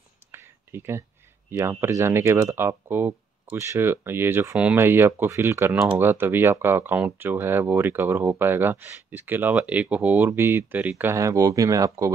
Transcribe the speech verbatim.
ठीक है। यहाँ पर जाने के बाद आपको कुछ ये जो फॉर्म है ये आपको फिल करना होगा, तभी आपका अकाउंट जो है वो रिकवर हो पाएगा। इसके अलावा एक और भी तरीका है, वो भी मैं आपको